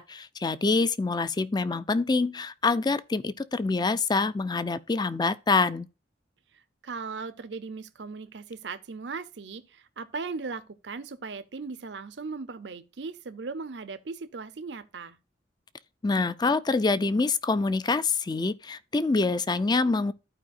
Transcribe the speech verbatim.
Jadi, simulasi memang penting agar tim itu terbiasa menghadapi hambatan. Kalau terjadi miskomunikasi saat simulasi, apa yang dilakukan supaya tim bisa langsung memperbaiki sebelum menghadapi situasi nyata? Nah, kalau terjadi miskomunikasi, tim biasanya